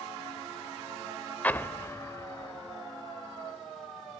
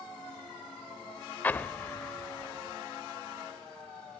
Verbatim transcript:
(no speech)